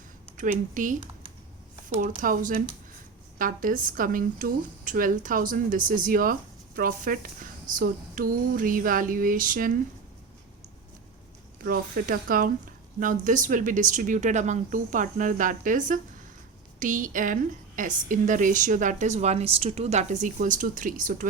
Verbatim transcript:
twenty-four thousand, that is coming to twelve thousand. This is your profit. So to revaluation profit account. Now this will be distributed among two partners, that is T and S, in the ratio that is one is to two, that is equals to three. So